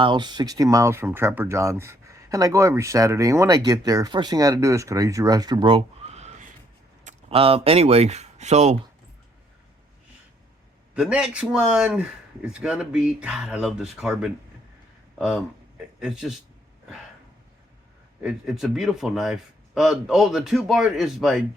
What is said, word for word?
miles, sixty miles from Trapper John's. And I go every Saturday. And when I get there, first thing I had to do is, could I use your restroom, bro? Um, anyway, so the next one is going to be, God, I love this carbon. Um, it's just, it, it's a beautiful knife. Uh, oh, the two bar is by